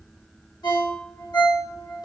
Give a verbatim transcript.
(no speech)